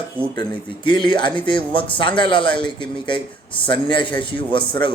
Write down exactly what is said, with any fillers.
कूटनीती केली आणि ते मग सांगायला लागले की मी काही संन्याशाची वस्त्र